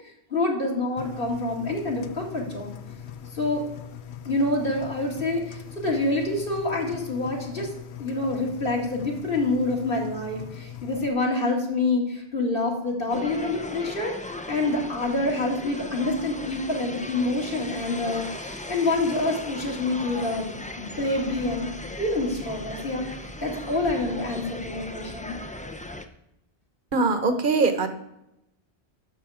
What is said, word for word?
Growth does not come from any kind of comfort zone. So, you know, the I would say, so the reality show I just watch just, you know, reflects the different mood of my life. You can say one helps me to laugh without any kind of pressure, and the other helps me to understand people and emotion, and uh, and one just pushes me to the bravery and even stronger. So yeah, that's all I want to answer to the question. Ah, okay. Uh,